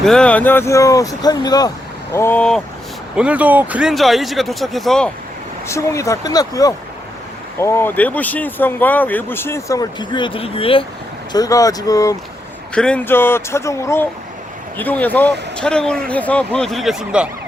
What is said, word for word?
네, 안녕하세요. 스칸입니다. 어, 오늘도 그랜저 아이지가 도착해서 시공이 다 끝났고요. 어, 내부 시인성과 외부 시인성을 비교해 드리기 위해 저희가 지금 그랜저 차종으로 이동해서 촬영을 해서 보여드리겠습니다.